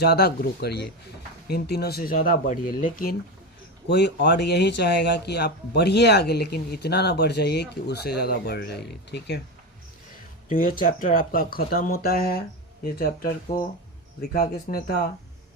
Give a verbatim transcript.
ज़्यादा ग्रो करिए, इन तीनों से ज़्यादा बढ़िए। लेकिन कोई और यही चाहेगा कि आप बढ़िए आगे, लेकिन इतना ना बढ़ जाइए कि उससे ज़्यादा बढ़ जाइए, ठीक है। तो ये चैप्टर आपका ख़त्म होता है। ये चैप्टर को लिखा किसने था?